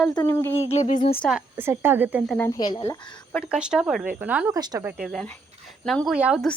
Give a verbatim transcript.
ಅಂತೂ ನಿಮಗೆ ಈಗಲೇ ಬಿಸ್ನೆಸ್ ಸ್ಟಾ ಸೆಟ್ ಆಗುತ್ತೆ ಅಂತ ನಾನು ಹೇಳಲ್ಲ, ಬಟ್ ಕಷ್ಟಪಡಬೇಕು. ನಾನು ಕಷ್ಟಪಟ್ಟಿದ್ದೇನೆ, ನನಗೂ ಯಾವುದು